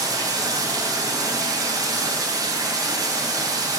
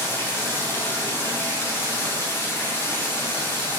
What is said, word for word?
(no speech)